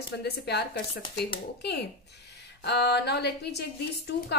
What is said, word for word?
इस बंदे से प्यार कर सकते हो। Okay, now let me check these two